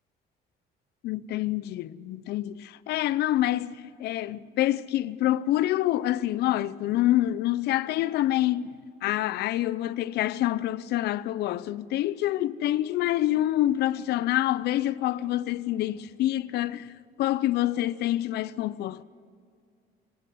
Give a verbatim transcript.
Entendi, entendi. É, não, mas, eh, pesqui procure o assim, lógico, não não se atenha também a "Ai, eu vou ter que achar um profissional que eu gosto". Tente tente mais de um profissional, veja qual que você se identifica, qual que você sente mais confortável.